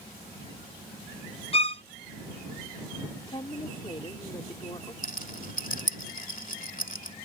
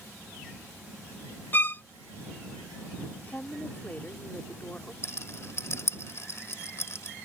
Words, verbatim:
Ten minutes later, he heard the door open.